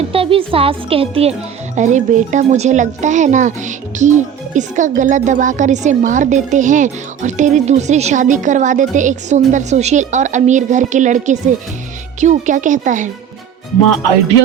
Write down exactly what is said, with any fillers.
तभी सास कहती है, अरे बेटा मुझे लगता है ना कि इसका गला दबाकर इसे मार देते हैं और तेरी दूसरी शादी करवा देते एक सुंदर सुशील और अमीर घर के लड़के से। क्यों, क्या कहता है? माँ आइडिया